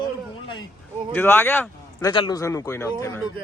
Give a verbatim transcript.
ਜਦੋਂ ਆ ਗਿਆ ਲੈ ਚੱਲੂ ਸਾਨੂੰ ਕੋਈ ਨਾ ਉੱਥੇ ਮੈਂ